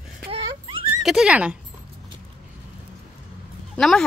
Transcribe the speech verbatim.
किथे जाना नमा